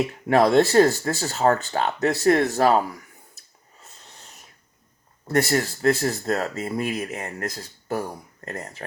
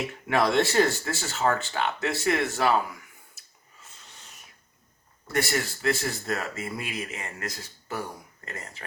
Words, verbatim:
No, this is this is Heartstop. This is um. This is this is the the immediate end. This is boom. It ends right.